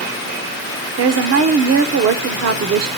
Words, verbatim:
There's a high inherent working proposition